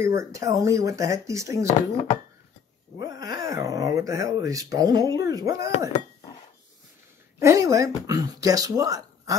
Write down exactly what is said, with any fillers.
You were telling me what the heck these things do? Well, I don't know what the hell are these, stone holders? What are they? Anyway, guess what?